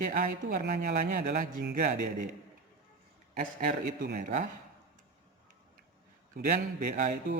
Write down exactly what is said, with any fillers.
C A itu warna nyalanya adalah jingga adik-adik. S R itu merah. Kemudian B A itu